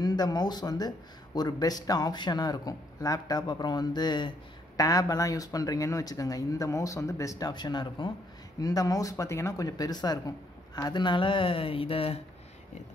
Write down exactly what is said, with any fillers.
இந்த மவுஸ் வந்து ஒரு பெஸ்ட் ஆப்ஷனாக இருக்கும். லேப்டாப் அப்புறம் வந்து டேபெல்லாம் யூஸ் பண்ணுறீங்கன்னு வச்சுக்கோங்க, இந்த மவுஸ் வந்து பெஸ்ட் ஆப்ஷனாக இருக்கும். இந்த மவுஸ் பார்த்திங்கன்னா கொஞ்சம் பெருசாக இருக்கும், அதனால இதை